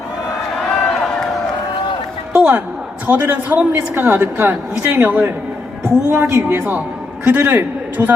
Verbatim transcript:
또한 저들은 사법 리스크가 가득한 이재명을 보호하기 위해서 그들을 조사